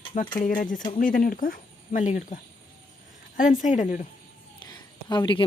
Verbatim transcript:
ಮಕ್ಕಳಿಗೆ ರಜೆ ಸಹ ಇದನ್ನು ಹಿಡ್ಕೊ ಮಲ್ಲಿಗೆ ಹಿಡ್ಕೊ ಅದನ್ನು ಸೈಡಲ್ಲಿ ಇಡು ಅವರಿಗೆ